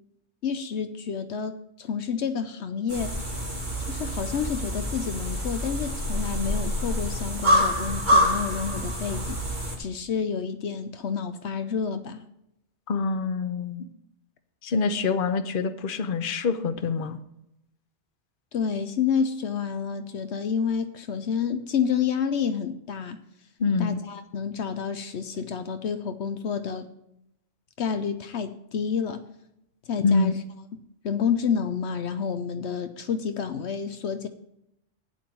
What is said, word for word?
一时觉得从事这个行业，就是好像是觉得自己能做，但是从来没有做过相关的工作，没有任何的背景，只是有一点头脑发热吧。嗯，现在学完了，觉得不是很适合，对吗？对，现在学完了，觉得因为首先竞争压力很大，大家嗯能找到实习、找到对口工作的概率太低了，再加上嗯人工智能嘛，然后我们的初级岗位缩减。